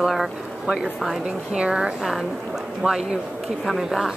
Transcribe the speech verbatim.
What you're finding here and why you keep coming back.